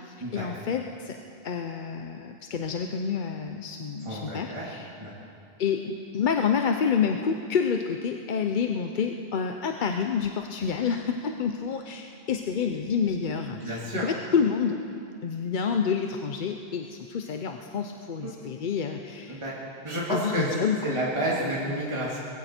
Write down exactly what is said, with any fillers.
Et en Ouais. fait, heu, parce qu'elle n'a jamais connu, heu, son Son son père, père. ouais, ouais. Et ma grand-mère a fait le même coup que de l'autre côté. Elle est montée, heu, à Paris du Portugal pour espérer une vie meilleure. Bien Donc sûr. en fait, tout le monde vient de l'étranger et ils sont tous allés en France pour Mmh. espérer, heu, Bah, je pense que une bonne c'est la base de l'immigration.